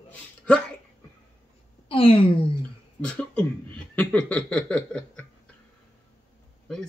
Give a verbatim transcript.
Mm.